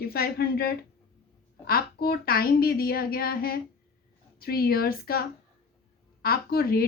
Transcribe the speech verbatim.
Fifty five hundred. आपको time भी दिया गया है थ्री इयर्स का। आपको रेट